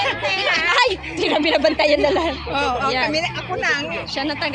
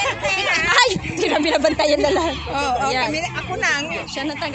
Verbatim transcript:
Ay! Sila binabantayan na lang. Oo, oh, oh, kami, ako nang. Siya na